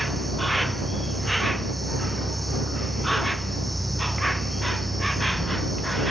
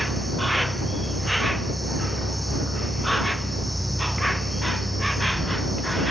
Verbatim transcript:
(no speech)